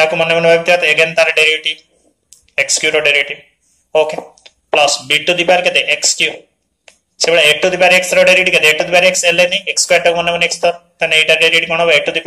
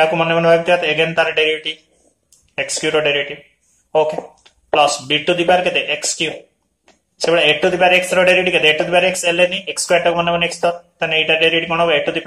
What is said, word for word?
నాకు మొన్న మొన్న ভাবতে হবে এগেন তার ডেরিভেটিভ x কিউ র derivative okay plus b to the পাওয়ার কেতে x কিউ সেটা a to the power x র ডেরিভেটিভ কেতে a to the power x Eleni x square টা মনে মনে x তো তাহলে এটা ডেরিভেটিভ কোন হবে a টু দি